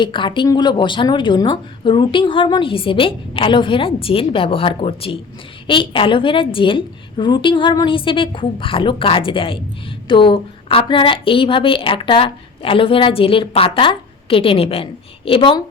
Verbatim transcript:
এই কাটিংগুলো বসানোর জন্য রুটিং হরমোন হিসেবে অ্যালোভেরা জেল ব্যবহার করছি। এই অ্যালোভেরা জেল রুটিং হরমোন হিসেবে খুব ভালো কাজ দেয়। তো আপনারা এইভাবে একটা অ্যালোভেরা জেলের পাতা কেটে নেবেন এবং